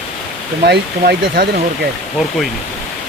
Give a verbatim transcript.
ਕਮਾਈ ਕਮਾਈ ਦਾ ਸਾਧਨ ਹੋਰ ਕਿਆ? ਹੋਰ ਕੋਈ ਨਹੀਂ।